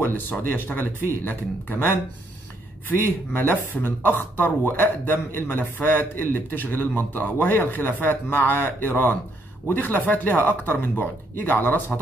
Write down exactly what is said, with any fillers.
اللي السعودية اشتغلت فيه، لكن كمان فيه ملف من أخطر وأقدم الملفات اللي بتشغل المنطقة، وهي الخلافات مع إيران. ودي خلافات لها أكتر من بعد، يجي على رأسها